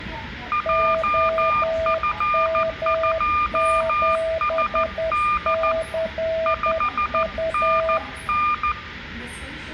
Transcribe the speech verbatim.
(no speech)